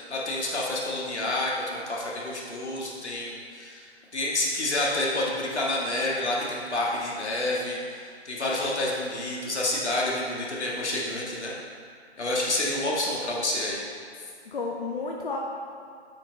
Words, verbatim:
Lá tem os cafés coloniais, que é um café bem gostoso. Tem, tem, se quiser até pode brincar na neve, lá que tem um parque de neve. Tem vários hotéis bonitos, a cidade é bem bonita, bem aconchegante, né? Eu acho que seria uma opção para você aí. Ficou muito